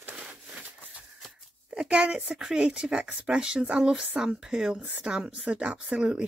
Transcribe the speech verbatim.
Again, it's a Creative Expressions. I love Sampool stamps. They're absolutely